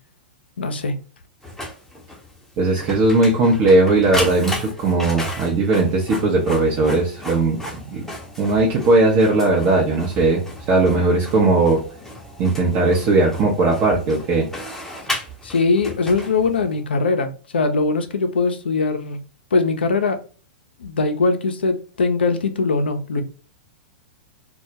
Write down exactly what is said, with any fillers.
No sé. Pues es que eso es muy complejo y la verdad hay muchos como, hay diferentes tipos de profesores. Lo- Uno hay que puede hacer la verdad, yo no sé. O sea, lo mejor es como intentar estudiar como por aparte, ¿o qué? Sí, eso es lo bueno de mi carrera. O sea, lo bueno es que yo puedo estudiar, pues mi carrera, da igual que usted tenga el título o no. Lo